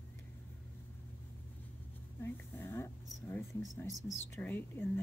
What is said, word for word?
like that, so everything's nice and straight in there.